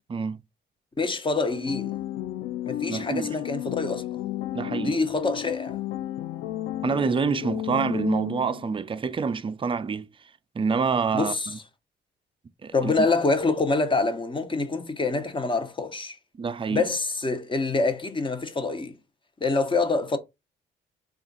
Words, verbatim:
مم. مش فضائيين. مفيش حاجة ده اسمها كائن فضائي أصلا. ده حقيقي. دي خطأ شائع. انا بالنسبه لي مش مقتنع بالموضوع اصلا كفكره، مش مقتنع بيها. انما بص، ربنا قال لك ويخلق ما لا تعلمون. ممكن يكون في كائنات احنا ما نعرفهاش، ده حقيقي. بس اللي اكيد ان مفيش فضائيين. لان لو في أض-